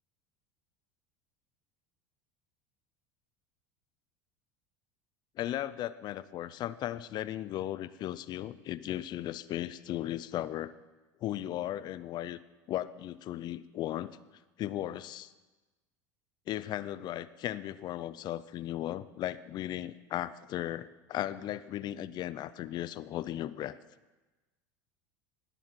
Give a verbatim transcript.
I love that metaphor. Sometimes letting go refills you. It gives you the space to rediscover who you are and why you, what you truly want. Divorce, if handled right, can be a form of self-renewal, like breathing after, uh, like breathing again after years of holding your breath.